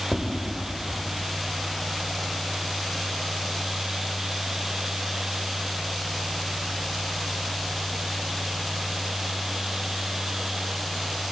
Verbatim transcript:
(no speech)